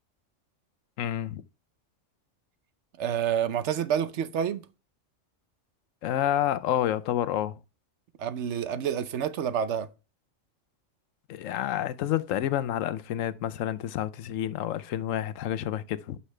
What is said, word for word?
امم آه معتزل بقاله كتير طيب؟ اه آه، يعتبر اه. قبل قبل الألفينات ولا بعدها؟ يعني اعتزل تقريبا على الألفينات، مثلا تسعة وتسعين أو ألفين وواحد، حاجة شبه كده.